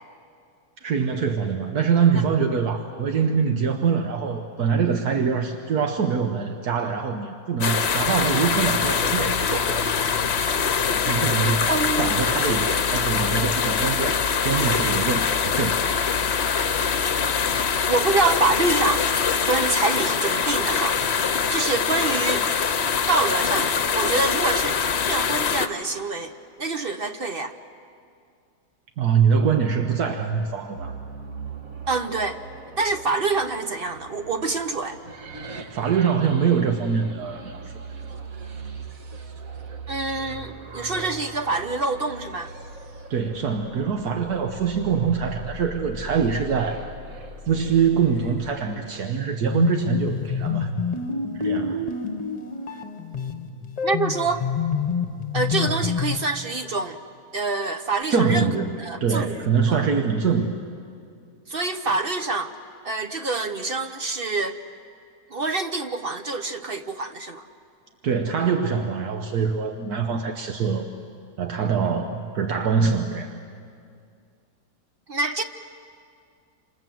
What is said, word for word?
是应该退房对吧？但是呢，女方觉得对吧？我已经跟你结婚了，然后本来这个彩礼就要就要送给我们家的，然后你不能哪怕是离婚了，你也不给我，你不能反对他这一点，但是我觉得这个东西真正是有问题的，对吧？我不知道法律上关于彩礼是怎么定的哈，就是关于道德上，我觉得如果是骗婚这样的行为，那就是有该退的呀。啊，你的观点是不赞成女方的吧？嗯，对。但是法律上它是怎样的，我我不清楚哎。法律上好像没有这方面的描述。嗯，你说这是一个法律漏洞是吧？对，算了。比如说法律它有夫妻共同财产，但是这个彩礼是在夫妻共同财产之前，应该是结婚之前就给了吧？是这样。那就说，呃，这个东西可以算是一种呃法律上认可的赠与，对，可能算是一种赠与。所以法律上，呃，这个女生是如果认定不还的，就是可以不还的，是吗？对，她就不想还，然后所以说男方才起诉呃她到不是打官司这样。那这。